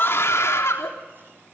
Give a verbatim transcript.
(no speech)